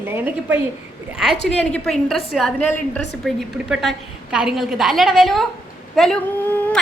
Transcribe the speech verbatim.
ഇല്ല എനിക്കിപ്പോൾ ആക്ച്വലി എനിക്കിപ്പോൾ ഇൻട്രസ്റ്റ് അതിനുള്ള ഇൻട്രസ്റ്റ് ഇപ്പോൾ ഇപ്പിടിപ്പെട്ട കാര്യങ്ങൾക്ക് ഇത് അല്ലേടാ വേലു വേലു